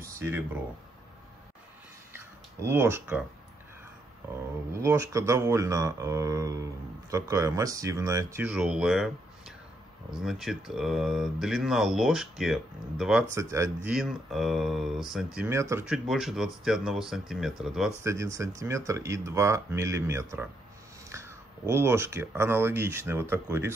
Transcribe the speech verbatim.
серебро. Ложка. Ложка довольно э, такая массивная, тяжелая. Значит, э, длина ложки двадцать один э, сантиметр, чуть больше двадцати одного сантиметра, двадцать один сантиметр и два миллиметра. У ложки аналогичный вот такой рисунок.